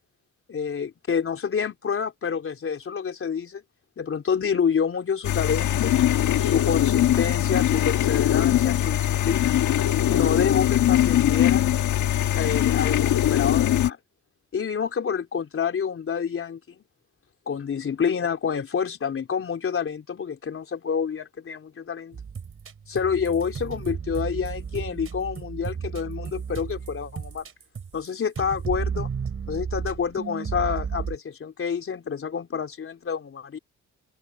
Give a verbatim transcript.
eh, que no se tienen pruebas, pero que se, eso es lo que se dice, de pronto diluyó mucho su talento, su consistencia, su perseverancia, su disciplina, no dejó que el pase diera eh, a lo que se esperaba de Neymar. Y vimos que por el contrario, un Daddy Yankee con disciplina, con esfuerzo, también con mucho talento, porque es que no se puede obviar que tenía mucho talento, se lo llevó y se convirtió Daddy Yankee en el ícono mundial que todo el mundo esperó que fuera Don Omar. No sé si estás de acuerdo, no sé si estás de acuerdo con esa apreciación que hice entre esa comparación entre Don Omar y